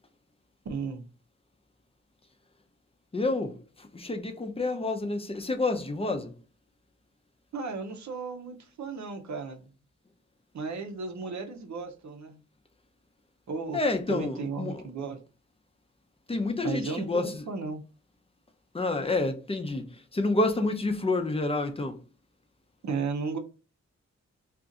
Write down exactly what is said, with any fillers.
Hum. Eu cheguei e comprei a rosa, né? Você gosta de rosa? Ah, eu não sou muito fã não, cara. Mas as mulheres gostam, né? Ou É, também então, tem homem que mu- gosta. tem muita Mas gente eu que não sou muito gosta. fã não. Ah, é, entendi. Você não gosta muito de flor no geral, então. É, não